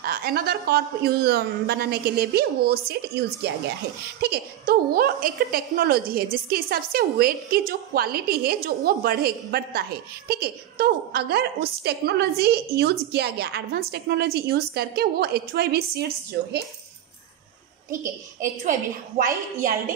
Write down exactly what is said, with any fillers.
Another Corp use बनाने के लिए भी वो सीड यूज़ किया गया है। ठीक है, तो वो एक टेक्नोलॉजी है जिसके हिसाब से वेट की जो क्वालिटी है जो वो बढ़े बढ़ता है। ठीक है, तो अगर उस टेक्नोलॉजी यूज किया गया, एडवांस टेक्नोलॉजी यूज करके वो एच वाई बी सीड्स जो है, ठीक है, H Y B Y yielding